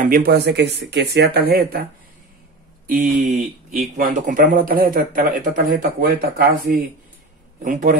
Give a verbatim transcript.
También puede ser que, que sea tarjeta y, y cuando compramos la tarjeta, esta tarjeta cuesta casi un por